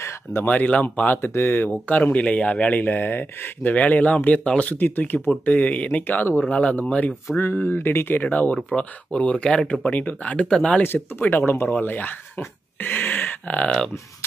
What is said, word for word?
அந்த மாதிரிலாம் பார்த்துட்டு உட்கார முடியலையா வேலையில். இந்த வேலையெல்லாம் அப்படியே தலை சுற்றி தூக்கி போட்டு என்னைக்காவது ஒரு நாள் அந்த மாதிரி ஃபுல் டெடிக்கேட்டடாக ஒரு ப்ரோ ஒரு ஒரு கேரக்டர் பண்ணிவிட்டு அடுத்த நாளே செத்து போயிட்டா கூட பரவாயில்லையா.